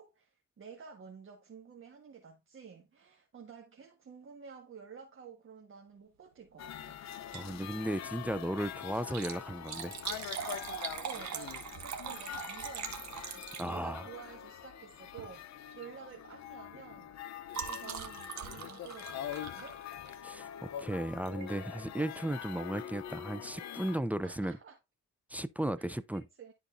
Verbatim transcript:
내가 먼저 궁금해하는 게 낫지. 어, 날 계속 궁금해하고 연락하고 그러면 나는 못 버틸 것 같아. 어, 근데 근데 진짜 너를 좋아서 연락하는 건데. 아. 좋아해서 시작했어도 연락을 많이 하면 오케이. 아 근데 사실 일 초는 좀 너무 했긴 했다. 한 십 분 정도로 했으면. 십 분 어때? 십 분. 그치.